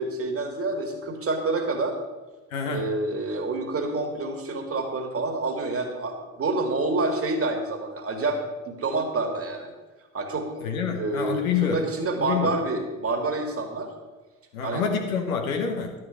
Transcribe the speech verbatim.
şeyden ziyade işte Kıpçaklara kadar e, o yukarı komple Rusya'nın o taraflarını falan alıyor. Yani bu arada Moğollar şey de aynı zamanda acayip diplomatlar da yani. Ha, çok öyle mi? E, ha, onu bilmiyorum. Içinde barbar bir barbar insanlar. Ha, hani, ama diplomat öyle mi?